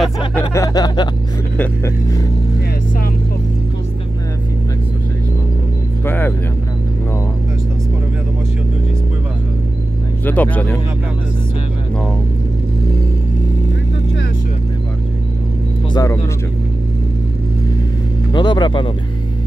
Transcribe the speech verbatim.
Nie, sam pozytywny feedback słyszeliśmy od ludzi. Pewnie. Naprawdę. No. Też tam sporo wiadomości od ludzi spływa, że, że dobrze, nie? Naprawdę super. No. No i to cieszy jak najbardziej. No. Zarobiście. No dobra panowie.